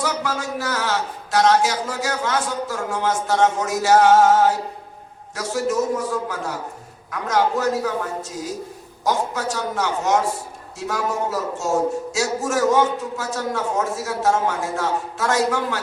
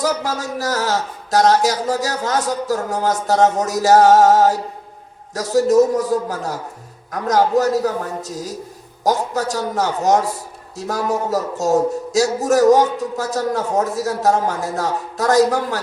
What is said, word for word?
সব মানুষ না তারা একলগে পাঁচ ওয়াক্ত নামাজ তারা পড়িলাই দেখছো নৌ মজব মানা আমরা আবু হানিফা মানছি ওয়াক্ত পাচান না ফরজ ইমাম ওগুলোর কল এক গুড়ে ওয়াক্ত পাচান না ফরজ এখান তারা মানে না তারা ইমাম